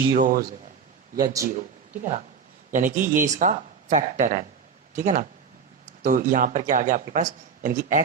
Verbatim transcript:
Zeros है या zero, ठीक है ना, यानी कि ये इसका फैक्टर है, ठीक है ना। तो यहाँ पर क्या आ गया आपके पास, यानी कि